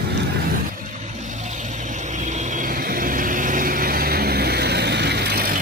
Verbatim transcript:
(no speech)